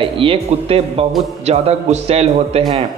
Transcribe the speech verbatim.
ये कुत्ते बहुत ज़्यादा गुस्सैल होते हैं।